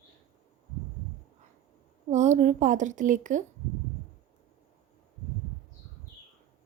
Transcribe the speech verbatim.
വേറൊരു പാത്രത്തിലേക്ക്